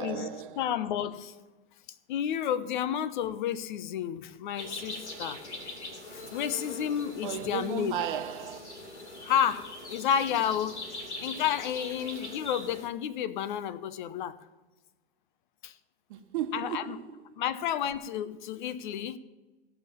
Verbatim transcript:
It's calm, but in Europe, the amount of racism, my sister, racism Or is it's their even name. higher. Ha! Is that yao? In, Ca- in in Europe, they can give you a banana because you're black. I, I, my friend went to, to Italy.